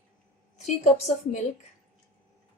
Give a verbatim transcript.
three cups of milk,